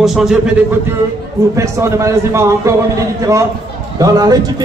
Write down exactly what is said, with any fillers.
Pour changer un peu de côté, pour personne malheureusement encore au milieu du terrain, dans la récupération.